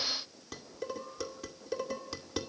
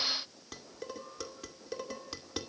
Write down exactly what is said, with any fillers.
(no speech)